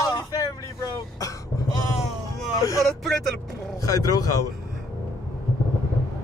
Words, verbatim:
Holy family, bro. Oh, man. Oh, dat pruttelen. Ga je droog houden.